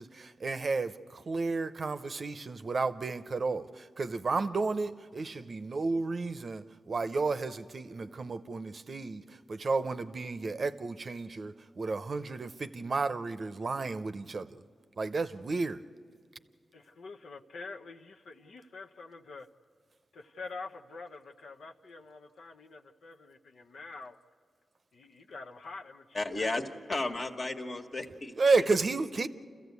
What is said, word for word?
and have clear conversations without being cut off. Because if I'm doing it, it should be no reason why y'all hesitating to come up on the stage, but y'all want to be in your echo changer with one hundred fifty moderators lying with each other. Like, that's weird. Exclusive. Apparently, you said you said something to to set off a brother, because I see him all the time. He never says anything, and now you, you got him hot in the chat. Yeah, I, um, I invited him on stage. Yeah, because he he.